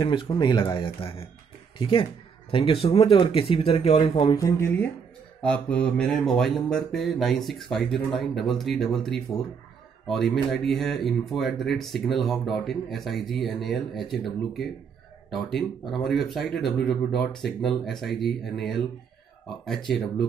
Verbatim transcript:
में इसको नहीं लगाया जाता है। ठीक है, थैंक यू सो मच। और किसी भी तरह की और इन्फॉर्मेशन के लिए आप मेरे मोबाइल नंबर पे nine six five zero nine double three double three four और ईमेल आईडी है info at the rate signal hoc dot in S I G N A L H A W के dot in और हमारी website है W W W dot signal S I G N A L H A W